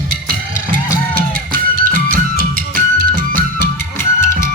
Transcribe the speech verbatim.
(no speech)